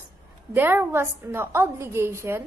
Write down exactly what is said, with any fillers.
There was no obligation